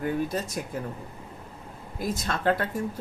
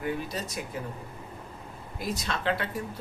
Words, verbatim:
গ্রেভিটা ছেঁকে নেব। এই ছাঁকাটা কিন্তু